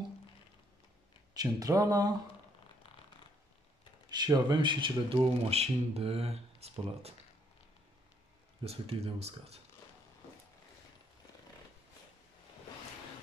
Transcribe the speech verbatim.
centrala și avem și cele două mașini de spălat, respectiv de uscat.